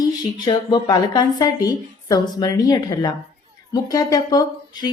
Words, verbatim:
शिक्षक व पालकांसाठी संस्मरणीय ठरला। मुख्याध्यापक श्री